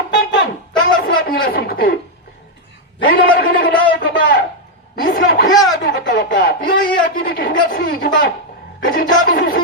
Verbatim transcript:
Apapun tanggal selam nila sumputi. Dahil naman ganyan kumaw kama isla kaya adu kata kata. Piyo iya kini kihingap si juma kajing jabi si